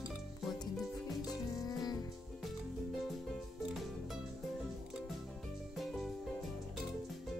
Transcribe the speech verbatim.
put in the freezer.